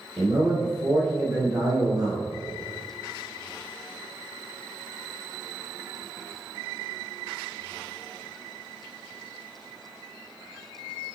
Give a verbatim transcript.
A moment before, he had been dying alone.